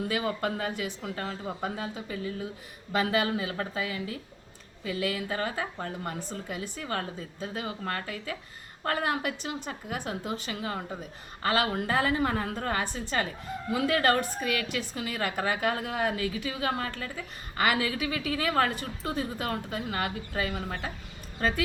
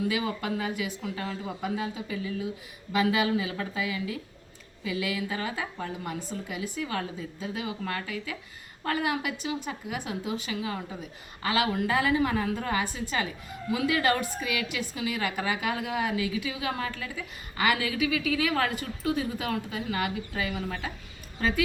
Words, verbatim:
ముందే ఒప్పందాలు చేసుకుంటామంటే ఒప్పందాలతో పెళ్ళిళ్ళు బంధాలు నిలబడతాయండి. పెళ్ళి అయిన తర్వాత వాళ్ళు మనసులు కలిసి వాళ్ళది ఇద్దరిదే ఒక మాట అయితే వాళ్ళ దాంపత్యం చక్కగా సంతోషంగా ఉంటుంది. అలా ఉండాలని మనందరూ ఆశించాలి. ముందే డౌట్స్ క్రియేట్ చేసుకుని రకరకాలుగా నెగిటివ్గా మాట్లాడితే ఆ నెగిటివిటీనే వాళ్ళ చుట్టూ తిరుగుతూ ఉంటుందని నా అభిప్రాయం అనమాట. ప్రతి